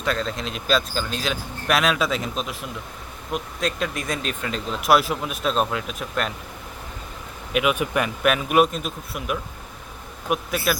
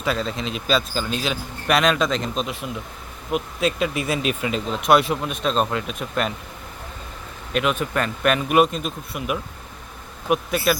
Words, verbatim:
টাকা দেখেন এই যে পেঁয়াজ কালার, নিজের প্যানেলটা দেখেন কত সুন্দর, প্রত্যেকটা ডিজাইন ডিফারেন্ট। এগুলো ছয়শো পঞ্চাশ টাকা অফার। এটা হচ্ছে প্যান্ট, এটা হচ্ছে প্যান্ট, প্যান্টগুলোও কিন্তু খুব সুন্দর, প্রত্যেকটা